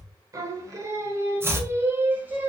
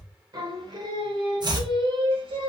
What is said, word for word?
Uncle, please